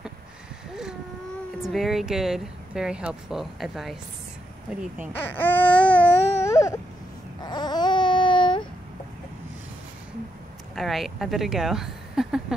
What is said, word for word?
It's very good, very helpful advice. What do you think? All right, I better go.